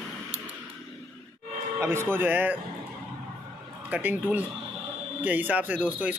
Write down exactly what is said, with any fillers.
अब इसको जो है कटिंग टूल के हिसाब से दोस्तों इस